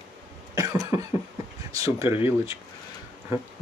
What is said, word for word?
Супер вилочка.